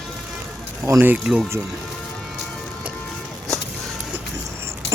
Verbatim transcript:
অনেক লোকজন।